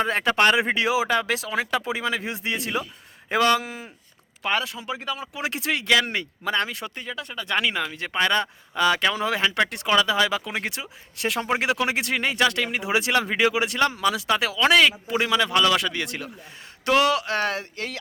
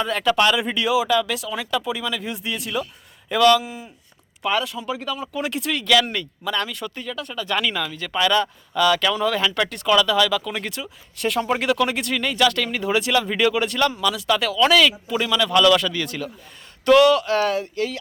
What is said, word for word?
একটা পায়রার ভিডিও, ওটা বেশ অনেকটা পরিমাণে ভিউজ দিয়েছিল এবং পায়রা সম্পর্কিত আমার কোনো কিছুই জ্ঞান নেই, মানে আমি সত্যি যেটা সেটা জানি না আমি যে পায়রা কেমনভাবে হ্যান্ড প্র্যাকটিস করাতে হয় বা কোনো কিছু সে সম্পর্কিত কোনো কিছুই নেই। জাস্ট এমনি ধরেছিলাম, ভিডিও করেছিলাম, মানুষ তাতে অনেক পরিমাণে ভালোবাসা দিয়েছিল। তো এই